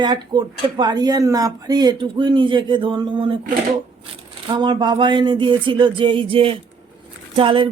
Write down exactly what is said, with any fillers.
Add করতে পারি আর না পারি এটুকুই নিজেকে ধন্য মনে করব। আমার বাবা এনে দিয়েছিল যে এই যে চালের